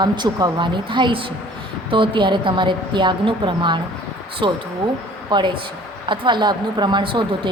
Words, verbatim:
રકમ ચૂકવવાની થાય છે તો ત્યારે તમારે ત્યાગનું પ્રમાણ શોધવું પડે છે અથવા લાભનું પ્રમાણ શોધો તો